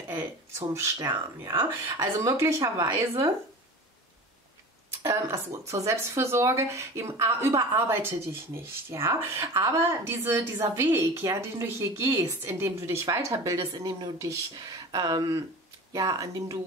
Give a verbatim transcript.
zum Stern, ja. Also möglicherweise, ähm, achso, zur Selbstfürsorge, eben, überarbeite dich nicht, ja. Aber diese, dieser Weg, ja, den du hier gehst, indem du dich weiterbildest, indem du dich, ähm, ja, indem du